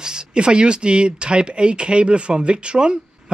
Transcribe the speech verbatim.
If I use the Type A cable from Victron,